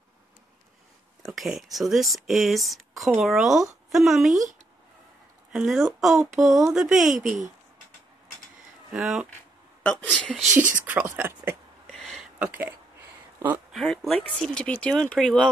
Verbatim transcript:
Okay, so this is Coral, the mummy, and little Opal, the baby. Now, oh, she just crawled out of it. Okay, well, her legs seem to be doing pretty well.